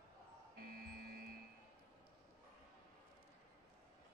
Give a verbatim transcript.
(no speech)